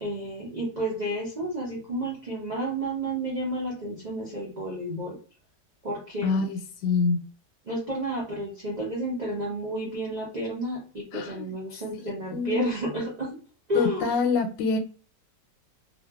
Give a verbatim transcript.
Eh, y pues de esos, así como el que más, más, más me llama la atención es el voleibol, porque Ay, sí, no es por nada, pero siento que se entrena muy bien la pierna y pues a mí me gusta entrenar pierna. sí, total, la piel.